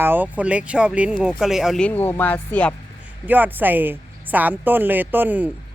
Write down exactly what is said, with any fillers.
เอาคนเล็กชอบลิ้นงูก็เลยเอาลิ้นงูมาเสียบยอดใส่สามต้นเลยต้น